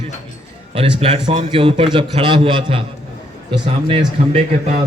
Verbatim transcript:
और इस प्लेटफॉर्म के ऊपर जब खड़ा हुआ था तो सामने इस खंबे के पास